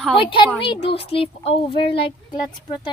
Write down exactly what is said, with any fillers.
Why can we do sleepover? Like, let's pretend